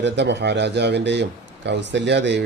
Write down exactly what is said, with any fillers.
Dasharatha മഹാരാജാവിൻ്റെയും Kausalya Devi